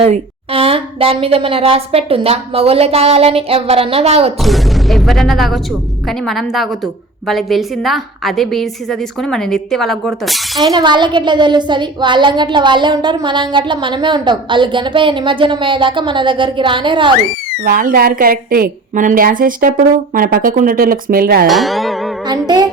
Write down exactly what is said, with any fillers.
దాని మీద ఏమైనా రాసి పెట్టుందా? మగోళ్ళే తాగాలని ఎవరన్నా తాగొచ్చు ఎవరన్నా తాగొచ్చు కానీ మనం తాగొద్దు. వాళ్ళకి తెలిసిందా అదే బీర్ సీసా తీసుకుని మన నెత్తి వాళ్ళకి కొడతారు. అయినా వాళ్ళకి ఎట్లా తెలుస్తుంది? వాళ్ళ అంగట్ల వాళ్ళే ఉంటారు, మన అంగట్ల మనమే ఉంటాం. వాళ్ళు గణపయ్య నిమజ్జనం అయ్యేదాకా మన దగ్గరికి రానే రారు. వాళ్ళ దారి కరెక్టే. మనం డ్యాన్స్ వేసేటప్పుడు మన పక్కకు ఉండేటోళ్ళకి స్మెల్ రాదా? అంటే